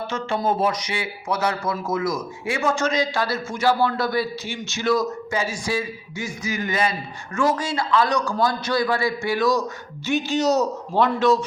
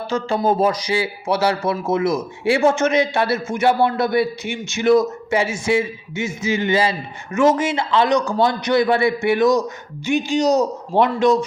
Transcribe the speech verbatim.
সত্তরতম বর্ষে পদার্পণ করলো। এবছরে তাদের পূজা মণ্ডপের থিম ছিল প্যারিসের ডিজনিল্যান্ড। রঙিন আলোক মঞ্চ এবারে পেল দ্বিতীয় মণ্ডপ